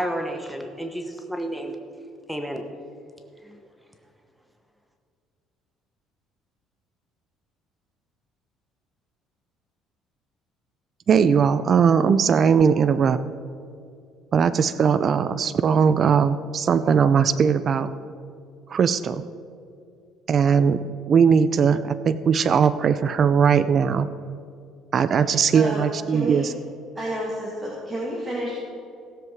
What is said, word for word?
our nation. In Jesus' mighty name, amen. Hey, you all. Uh, I'm sorry, I didn't mean to interrupt, but I just felt a uh, strong uh, something on my spirit about Crystal. And we need to, I think we should all pray for her right now. I, I just feel uh, like she is. I know, sis, but can we finish